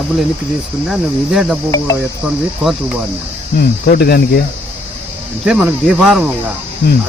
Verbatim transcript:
డబ్బులు వెనక్కి తీసుకున్నా నువ్వు ఇదే డబ్బు ఎత్తుకొని పోయి కోర్టుకు పోన్నా. కోర్టు దానికి అంటే మనకు దీపారంగా